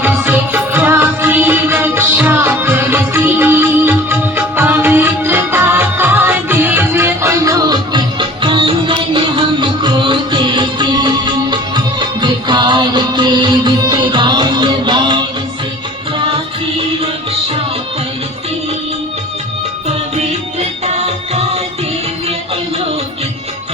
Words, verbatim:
(no speech)